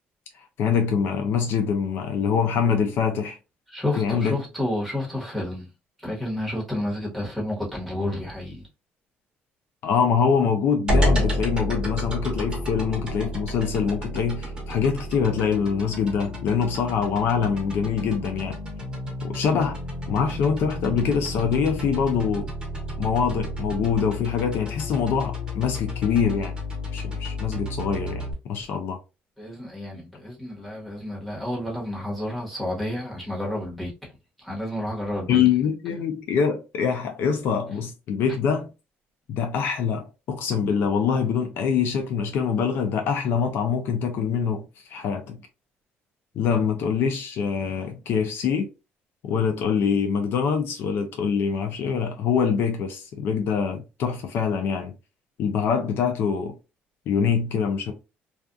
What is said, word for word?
في عندك م- مسجد م- اللي هو محمد الفاتح. في شفته عندك. شفته شفته في فيلم. فاكر ان انا شفت المسجد ده في فيلم وكنت مبهور بيه حقيقي. اه، ما هو موجود دايما، بتلاقيه موجود مثلا، ممكن تلاقيه في فيلم، ممكن تلاقيه في مسلسل، ممكن تلاقيه في حاجات كتير. هتلاقي المسجد ده لانه بصراحة هو معلم جميل جدا يعني. وشبه، ما اعرفش لو انت رحت قبل كده السعودية، في برضه مواضع موجودة وفي حاجات، يعني تحس الموضوع مسجد كبير يعني، مش مش مسجد صغير يعني، ما شاء الله. بإذن يعني بإذن الله بإذن الله أول بلد أنا هزورها السعودية عشان أجرب البيك. أنا لازم أروح أجرب البيك هناك. البيك يا يا ح- يا اسطى، بص البيك ده، ده احلى، اقسم بالله والله بدون اي شكل من اشكال المبالغه، ده احلى مطعم ممكن تاكل منه في حياتك. لا ما تقوليش كي اف سي، ولا تقول لي ماكدونالدز، ولا تقول لي ما اعرفش ايه، لا هو البيك بس. البيك ده تحفه فعلا يعني. البهارات بتاعته يونيك كده، مش